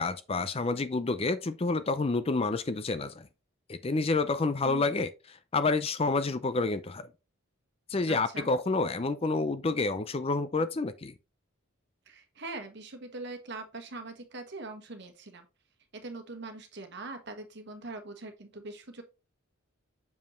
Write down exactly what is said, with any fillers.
কাজ বা সামাজিক উদ্যোগে যুক্ত হলে তখন নতুন মানুষ কিন্তু চেনা যায়। এতে নিজেরও তখন ভালো লাগে। আবার এই যে সমাজের উপকারও কিন্তু হয়। আচ্ছা, এই যে আপনি আচ্ছা। কখনো এমন কোনো উদ্যোগে অংশগ্রহণ করেছেন নাকি? হ্যাঁ, বিশ্ববিদ্যালয়ে ক্লাব বা সামাজিক কাজে অংশ নিয়েছিলাম। এতে নতুন মানুষ চেনা আর তাদের জীবনধারা বোঝার কিন্তু বেশ সুযোগ